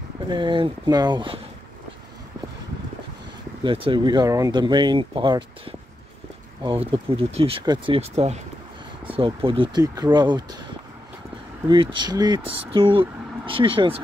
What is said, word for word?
And now let's say we are on the main part of the Podutiška cesta, so Podutik Road, which leads to Šišenska